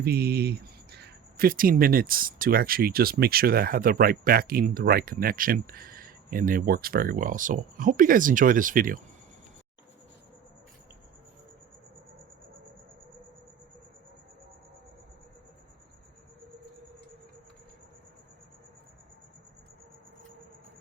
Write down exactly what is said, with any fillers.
maybe fifteen minutes to actually just make sure that I have the right backing, the right connection, and it works very well. So I hope you guys enjoy this video.